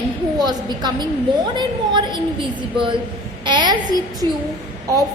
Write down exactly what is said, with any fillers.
who was becoming more and more invisible as he threw off